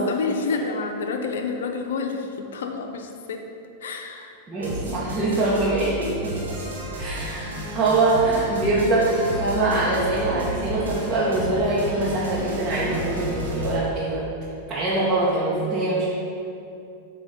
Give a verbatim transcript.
طبيعي جدا كان عند الراجل لان الراجل هو اللي بيطلق مش الست. ماشي صح لسه بقول ايه هو بيفضل فاهمة على زي عايزين تبقى بالنسبة لها هي كلمة سهلة جدا عادي ولا ايه مع ان ده غلط يعني المفروض هي مش